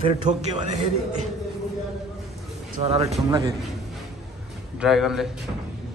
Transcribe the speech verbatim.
फेरि ठोक्यो भने फेरि चराले ठुङ्ला फेरि ड्राइभरले